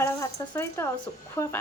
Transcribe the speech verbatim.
Hello， 拍攝水道屬